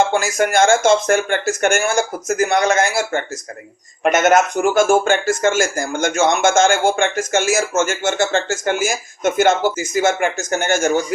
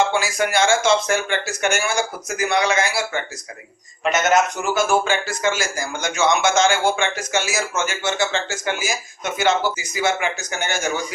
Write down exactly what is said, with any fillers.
आपको नहीं समझ आ रहा है तो आप सेल्फ प्रैक्टिस करेंगे, मतलब खुद से दिमाग लगाएंगे और प्रैक्टिस करेंगे। बट अगर आप शुरू का दो प्रैक्टिस कर लेते हैं, मतलब जो हम बता रहे हैं वो प्रैक्टिस कर लिए और प्रोजेक्ट वर्क का प्रैक्टिस कर लिए, तो फिर आपको तीसरी बार प्रैक्टिस करने का जरूरत